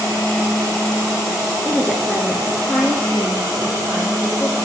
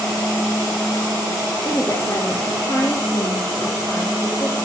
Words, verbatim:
Ini juga sama, five minus of five equals